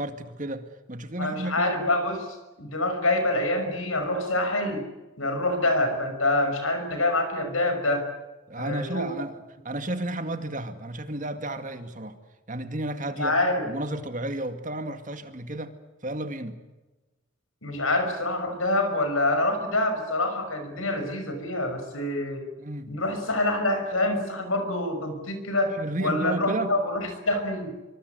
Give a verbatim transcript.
كارتك وكده، ما تشوف لنا انا مش حاجه كده. عارف بقى، بص الدماغ جايبه الايام دي، يا نروح ساحل يا نروح دهب، فانت مش عارف انت جاي معاك يا بده يا بده. انا شايف فشوف. انا شايف ان احنا نودي دهب، انا شايف ان دهب دي على الرايق بصراحه، يعني الدنيا هناك مش هاديه عارف ومناظر طبيعيه وبتاع، انا ما رحتهاش قبل كده، فيلا بينا. مش عارف الصراحه نروح دهب ولا، انا رحت دهب الصراحه كانت الدنيا لذيذه فيها، بس نروح امم الساحل احلى، فاهم؟ الساحل برضه تنطيط كده، شرير ولا بقى نروح دهب وكده. ونروح الساحل؟